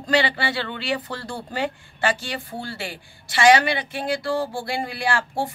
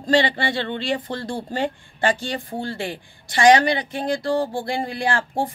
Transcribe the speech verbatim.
में रखना जरूरी है, फुल धूप में, ताकि ये फूल दे। छाया में रखेंगे तो बोगनविलिया आपको